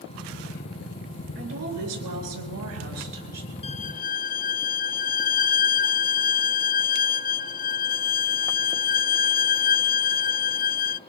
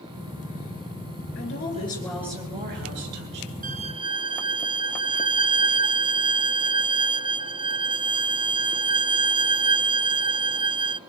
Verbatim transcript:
And all this while Sir Morehouse touched.